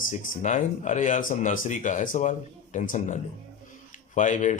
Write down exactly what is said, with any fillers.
Six nine, अरे यार सब नर्सरी का है सवाल, टेंशन ना लो। Five eight